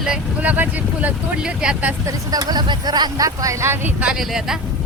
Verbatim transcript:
गुलाबाची फुलं तोडली होती आताच, तरी सुद्धा गुलाबाचं रान दाखवायला आम्ही आलेलो आहे आता.